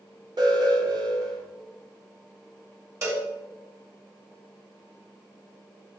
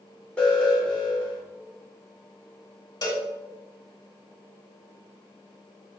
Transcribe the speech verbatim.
(no speech)